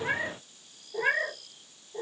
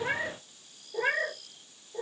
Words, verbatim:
(no speech)